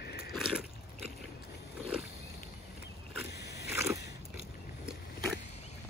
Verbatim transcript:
(no speech)